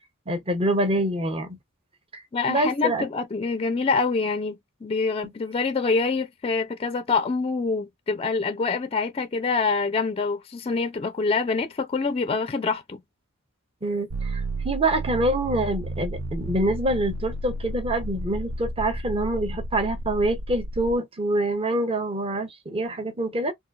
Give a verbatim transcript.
التجربة دي يعني. لا بس الحنة بتبقى جميلة قوي يعني، بي- بتفضلي تغيري في في كذا طقم، وبتبقى الأجواء بتاعتها كده جامدة، وخصوصا ان هي بتبقى كلها بنات فكله بيبقى واخد راحته. مم. في بقى كمان ب- ب- بالنسبة للتورته وكده بقى بيعملوا التورته، عارفة ان هم بيحطوا عليها فواكه توت ومانجا ومعرفش ايه حاجات من كده.